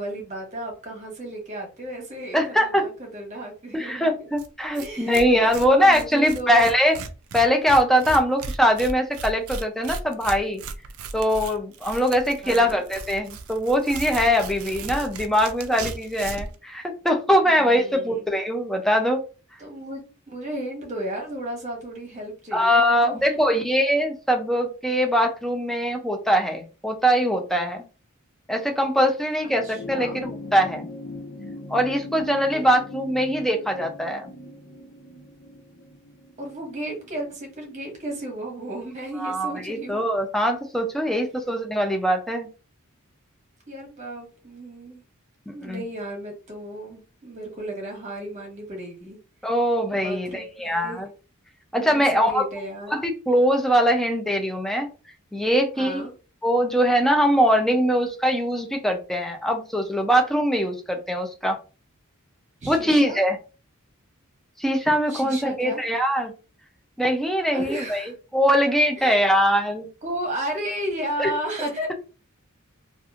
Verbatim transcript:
वाली बात है, आप कहाँ से लेके आते हो ऐसे खतरनाक। नहीं यार, वो ना एक्चुअली मुझे तो पहले पहले क्या होता था, हम लोग शादियों में ऐसे कलेक्ट होते थे ना सब भाई, तो हम लोग ऐसे खेला हाँ। करते थे। तो वो चीजें हैं अभी भी ना, दिमाग में सारी चीजें हैं। तो मैं वही से पूछ हम्म। रही हूँ, बता दो। तो मु- मुझे हिंट दो यार, थोड़ा सा थोड़ी हेल्प चाहिए मुझे आ, तो। देखो ये सबके बाथरूम में होता है, होता ही होता है। ऐसे कंपल्सरी नहीं कह सकते, अच्छा। लेकिन होता है। और इसको जनरली बाथरूम में ही देखा जाता है। और वो गेट कैसे, फिर गेट कैसे हुआ वो, मैं ये हाँ सोच वही रही तो। हूँ। हाँ तो सोचो, यही तो सोचने वाली बात है। यार बाप, हम्म, नहीं यार मैं तो, मेरे को लग रहा है हार ही माननी पड़ेगी। ओ भाई बाथरूम नहीं यार। में अच्छा कौन मैं सी और गेट है यार। बहुत ही क्लोज वाला हिंट दे रही हूँ मैं, ये कि हाँ। वो जो है ना, हम मॉर्निंग में उसका यूज भी करते हैं। अब सोच लो, बाथरूम में यूज करते हैं उसका, वो शीशा। चीज है। शीशा में कौन सा शीशा गेट क्या। है यार। नहीं नहीं भाई, कोलगेट है यार। को, अरे यार।